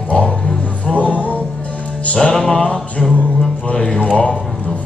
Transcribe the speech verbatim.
walking the floor. Set 'em up to and play walking the floor.